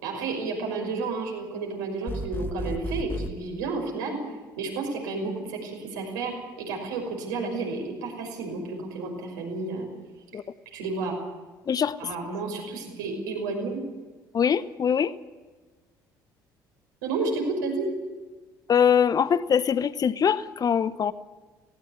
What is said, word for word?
Après, il y a pas mal de gens, hein, je connais pas mal de gens qui l'ont quand même fait et qui vivent bien au final, mais je pense qu'il y a quand même beaucoup de sacrifices à faire et qu'après, au quotidien, la vie, elle est, elle est pas facile non plus quand tu es loin de ta famille, euh, que tu les vois Mais genre, rarement, surtout si tu es éloigné. oui, oui, oui. Non, non, je t'écoute, vas-y. Euh, en fait, c'est vrai que c'est dur quand, quand